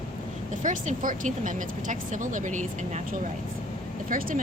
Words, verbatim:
The First and Fourteenth Amendments protect civil liberties and natural rights. The First Amendment